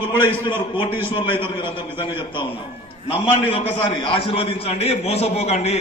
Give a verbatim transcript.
కూడా ఇస్తున్నారు, కోటీశ్వర్లు అవుతారు మీరు అందరు. నిజంగా చెప్తా ఉన్నా, నమ్మండి, ఒక్కసారి ఆశీర్వదించండి, మోసపోకండి.